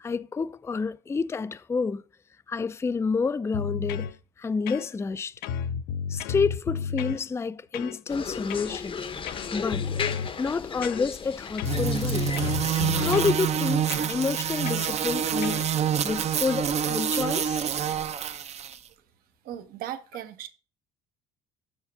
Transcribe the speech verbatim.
I cook or eat at home, I feel more grounded and less rushed. Street food feels like instant solution, but not always a thoughtful one. How do you think emotional discipline connects with food and choice? Oh, that connection